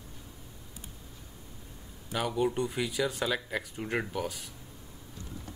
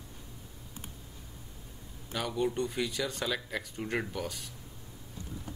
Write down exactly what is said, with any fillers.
Now go to Feature, select Extruded Boss.